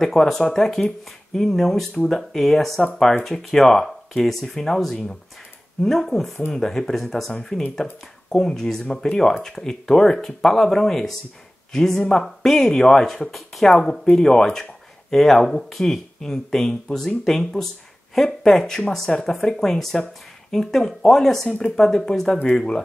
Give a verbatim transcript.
decora só até aqui e não estuda essa parte aqui, ó, que é esse finalzinho. Não confunda representação infinita com dízima periódica. Heitor, que palavrão é esse? Dízima periódica. O que é algo periódico? É algo que, em tempos em tempos, repete uma certa frequência. Então, olha sempre para depois da vírgula.